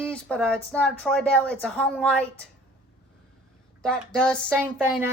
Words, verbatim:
But uh, it's not a Troy-Bilt, it's a Home White. That does same thing.